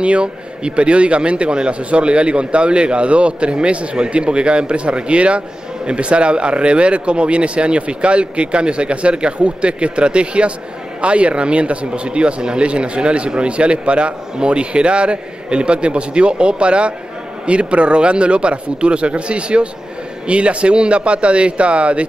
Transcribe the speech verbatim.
y periódicamente con el asesor legal y contable, cada dos, tres meses o el tiempo que cada empresa requiera, empezar a, a rever cómo viene ese año fiscal, qué cambios hay que hacer, qué ajustes, qué estrategias. Hay herramientas impositivas en las leyes nacionales y provinciales para morigerar el impacto impositivo o para ir prorrogándolo para futuros ejercicios. Y la segunda pata de esta, de